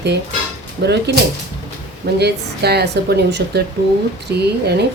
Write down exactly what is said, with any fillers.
ते, बरोबर की नाही. म्हणजेच काय असं पण येऊ शकतं टू थ्री आणि